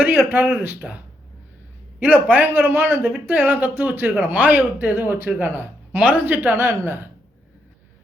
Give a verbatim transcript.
பெரிய டெரரிஸ்டா இல்லை பயங்கரமான இந்த வித்தை எல்லாம் கற்று வச்சுருக்கானா? மாய வித்தை எதுவும் வச்சுருக்கானா? மறைஞ்சிட்டானா என்ன?